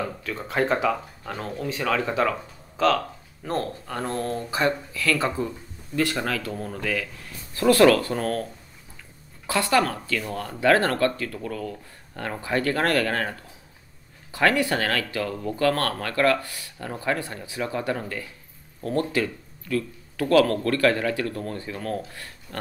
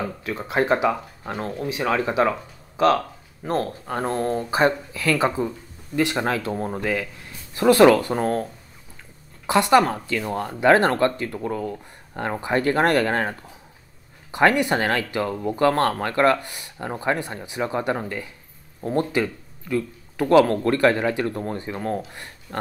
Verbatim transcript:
というか買い方、あのお店の在り方がのあの変革でしかないと思うので、そろそろそのカスタマーっていうのは誰なのかっていうところをあの変えていかなきゃいけないなと。飼い主さんじゃないって僕はまあ前からあの飼い主さんには辛く当たるんで思ってるところはもうご理解いただいてると思うんですけども、